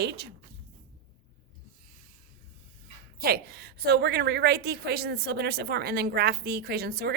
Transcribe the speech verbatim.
Okay, so we're going to rewrite the equation in slope-intercept form and then graph the equation. So we're